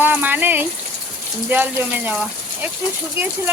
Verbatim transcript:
মানেই জল জমে যাওয়া। একটু শুকিয়েছিল